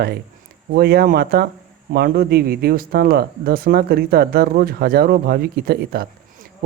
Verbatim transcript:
आहे व या माता मांडू देवी देवस्थानाला दर्शनाकरिता दररोज हजारो भाविक इथं येतात